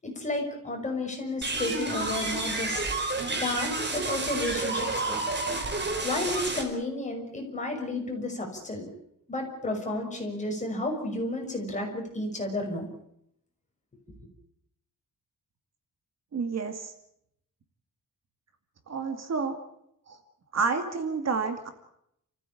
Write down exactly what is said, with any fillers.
It's like automation is taking over not just tasks but also relationships too. While it's convenient, it might lead to the subtle but profound changes in how humans interact with each other. No, Yes. Also, I think that